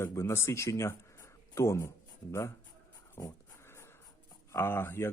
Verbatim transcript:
якби насичення тону. Да? От. А як